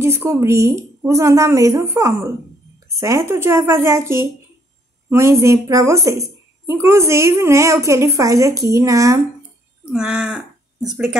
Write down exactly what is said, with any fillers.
descobrir usando a mesma fórmula, certo? A gente vai fazer aqui um exemplo para vocês. Inclusive, né, o que ele faz aqui na, na explicação.